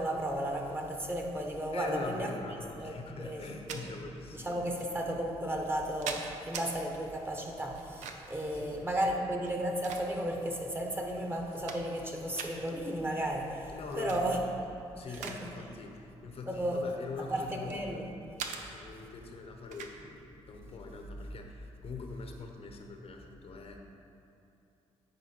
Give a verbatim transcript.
la prova, la raccomandazione e poi dico guarda prendiamo questo, diciamo che sei stato comunque valutato in base alle tue capacità. E magari puoi dire grazie al tuo amico perché se senza di lui manco sapevi che ci fossero i problemi magari, no, però sì, infatti, dopo, vabbè, a parte quello intenzione da fare da un po' in realtà, perché comunque come sport mi è sempre piaciuto, è